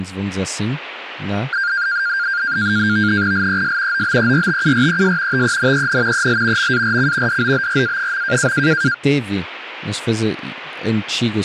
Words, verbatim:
vamos dizer assim, né? E, e que é muito querido pelos fãs, então é você mexer muito na ferida, porque essa ferida que teve nos fãs antigos